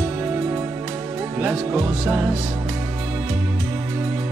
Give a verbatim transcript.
las cosas